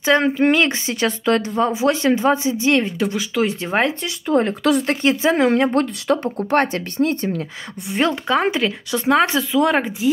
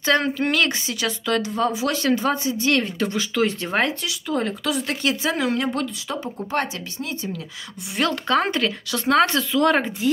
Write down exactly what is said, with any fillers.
Цент Микс сейчас стоит восемь двадцать девять. Да вы что, издеваетесь, что ли? Кто за такие цены у меня будет что покупать? Объясните мне. В Wild Country шестнадцать сорок девять.